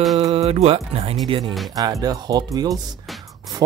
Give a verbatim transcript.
kedua, nah ini dia nih, ada Hot Wheels